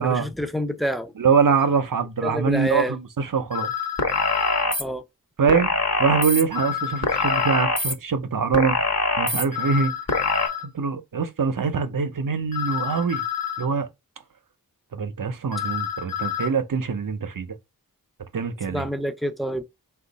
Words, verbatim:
لما يشوف اه، التليفون بتاعه اللي هو انا اعرف عبد يكلم الرحمن ان هو في العيال. المستشفى وخلاص. اه. فاهم. راح بيقول لي اصحى يا اسطى، شافت الشات بتاعك، شافت الشات بتاع رنا، مش عارف ايه. قلت له يا اسطى انا ساعتها اتضايقت منه قوي، اللي هو طب انت يا اسطى مجنون، طب انت انت ايه الاتنشن اللي انت فيه ده؟ انت بتعمل بس كده ده ليه؟ اعمل لك ايه طيب؟